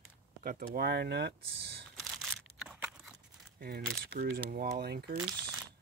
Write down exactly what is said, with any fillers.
Got the wire nuts and the screws and wall anchors.